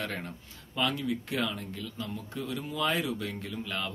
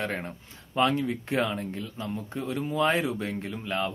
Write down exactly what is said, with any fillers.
വാങ്ങി വിൽക്കുകയാണെങ്കിൽ നമുക്ക് ഒരു മൂവായിരം രൂപയെങ്കിലും ലാഭം